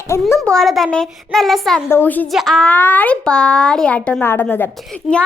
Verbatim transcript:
എന്നും പോലെ തന്നെ നല്ല സന്തോഷിച്ച് ആടി പാടിയാട്ടോ നടന്നത്. ഞാൻ